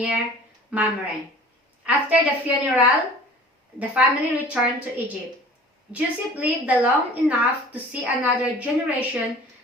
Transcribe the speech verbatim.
near Mamre. After the funeral, the family returned to Egypt. Joseph lived long enough to see another generation